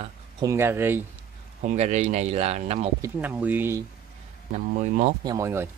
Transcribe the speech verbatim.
Hungary. Hungary này là năm một nghìn chín trăm năm mươi mốt nha mọi người.